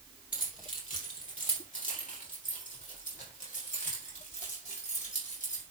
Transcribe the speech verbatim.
(no speech)